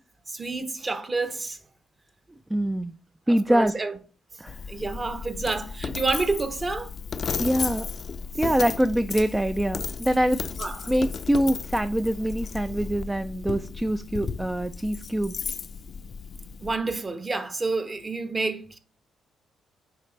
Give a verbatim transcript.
Sweets, chocolates, Mm. of course. Pizzas. ev- Yeah, pizzas. Do you want me to cook some? Yeah. Yeah, that would be great idea. Then I'll make few sandwiches, mini sandwiches, and those cheese cube, uh, cheese cubes. Wonderful. Yeah. So y- you make